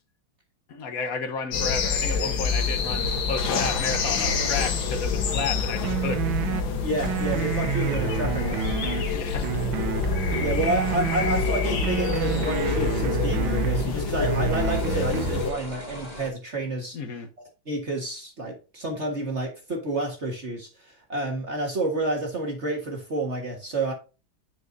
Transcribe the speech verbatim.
Like, I I could run forever. I think at one point I did run close to a half marathon on the track because it was flat and I just couldn't. Yeah, yeah, we fucked through the traffic. Yeah, well, I, I, I started getting into running shoes since February, basically, just because I, I, like you said, I used to running like any pairs of trainers, mm-hmm. sneakers, like sometimes even like football Astro shoes. Um, and I sort of realized that's not really great for the form, I guess. So I,